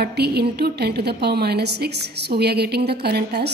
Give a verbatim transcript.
thirty into ten to the power minus six. So we are getting the current as